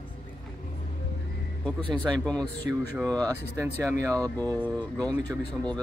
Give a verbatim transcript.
Pokúsim sa im pomôcť či už asistenciami alebo gólmi, čo by som bol veľmi